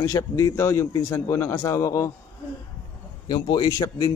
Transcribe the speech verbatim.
Ang chef dito, yung pinsan po ng asawa ko. Yung po i-chef din